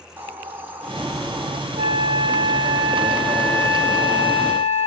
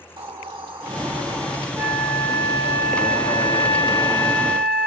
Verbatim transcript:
(no speech)